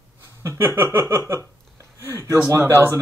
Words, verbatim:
You're one thousand